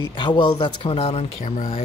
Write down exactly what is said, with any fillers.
how well that's coming out on camera.